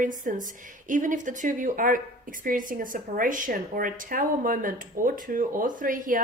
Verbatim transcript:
For instance, even if the two of you are experiencing a separation or a tower moment or two or three here,